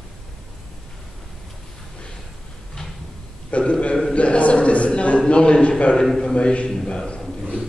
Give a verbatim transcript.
But the, the, the, the knowledge about information about something